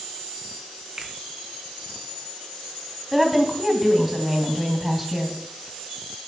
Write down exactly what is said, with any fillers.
There have been queer doings in Raymond during the past year.